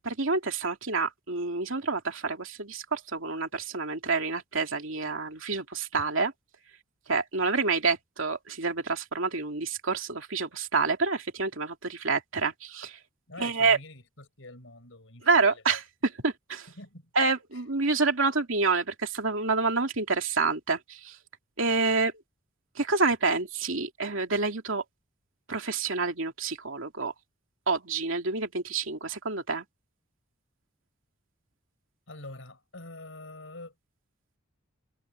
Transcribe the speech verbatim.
Praticamente stamattina, mhmm, mi sono trovata a fare questo discorso con una persona mentre ero in attesa lì all'ufficio postale, che non avrei mai detto si sarebbe trasformato in un discorso d'ufficio postale, però effettivamente mi ha fatto riflettere. Ah, ci sono E, migliori discorsi del mondo in vero? file. E mi piacerebbe una tua opinione perché è stata una domanda molto interessante. E, che cosa ne pensi, eh, dell'aiuto professionale di uno psicologo oggi, nel duemilaventicinque, secondo te? Allora, eh,